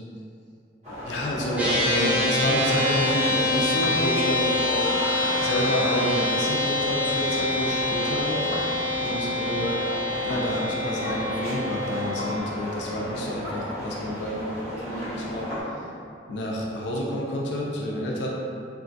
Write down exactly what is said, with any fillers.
Ja, also, äh, das war 'ne Zeit lang nicht so gut, wo ich dann selber eine Klassenbuchhaltung studiert habe und, äh, ja, da habe ich quasi eine Wohnung gehabt damals und, äh, das war nicht so einfach, dass man da irgendwie nach Hause kommen konnte zu den Eltern.